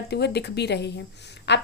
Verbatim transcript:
हुए दिख भी रहे हैं। आप